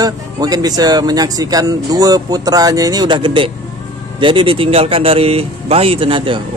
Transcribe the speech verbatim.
Mungkin bisa menyaksikan dua putranya ini udah gede. Jadi ditinggalkan dari bayi ternyata.